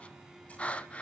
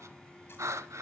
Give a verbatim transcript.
(no speech)